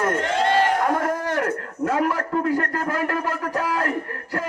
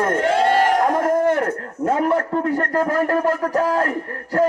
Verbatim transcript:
আমাদের number two বিশেষ যে পয়েন্টে বলতে চাই